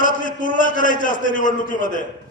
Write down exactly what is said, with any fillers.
तुलना करायची असते निवडणुकीमध्ये।